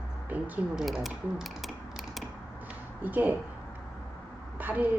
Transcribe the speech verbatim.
뱅킹으로 해가지고 이게 팔 일